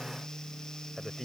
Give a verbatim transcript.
Ada tiga.